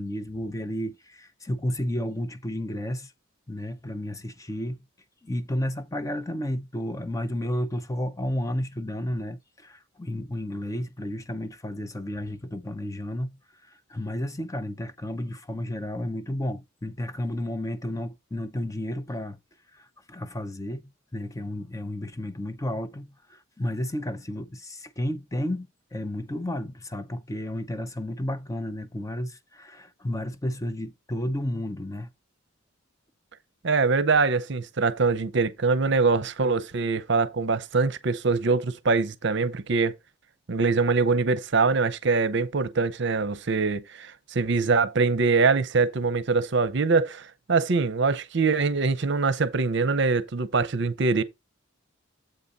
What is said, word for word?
Unidos, vou ver ali se eu conseguir algum tipo de ingresso, né, para mim assistir. E tô nessa pagada também, tô, mas o meu eu tô só há um ano estudando, né, o, in- o inglês para justamente fazer essa viagem que eu tô planejando. Mas assim, cara, intercâmbio de forma geral é muito bom. O intercâmbio no momento eu não, não tenho dinheiro para para fazer, né, que é um, é um investimento muito alto. Mas assim, cara, se, vo- se quem tem é muito válido, sabe? Porque é uma interação muito bacana, né, com várias várias pessoas de todo o mundo, né? É verdade, assim, se tratando de intercâmbio, o negócio falou, você fala com bastante pessoas de outros países também, porque o inglês é uma língua universal, né? Eu acho que é bem importante, né? Você, você visar aprender ela em certo momento da sua vida. Assim, eu acho que a gente a gente não nasce aprendendo, né? É tudo parte do interesse.